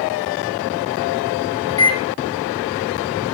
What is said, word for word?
(no speech)